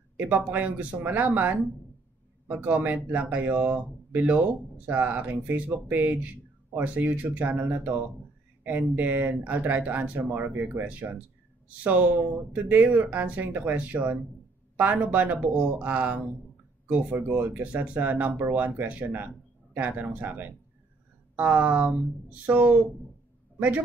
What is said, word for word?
Iba pa kayong gustong malaman, mag-comment lang kayo below sa aking Facebook page or sa YouTube channel na to, and then I'll try to answer more of your questions. So, today we're answering the question, paano ba nabuo ang Go for Gold? Because that's the number one question na tinatanong sa akin. Um, so, medyo